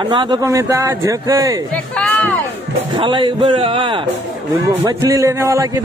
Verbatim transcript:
Ano तो को मिता झके खाला इबर मछली लेने वाला की